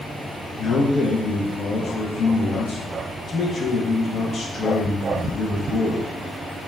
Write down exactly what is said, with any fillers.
Now again, we pause for a few minutes to make sure that we do not stray from the report.